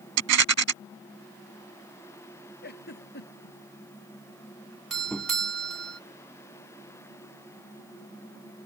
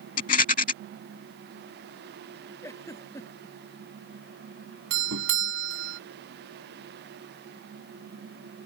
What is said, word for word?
(no speech)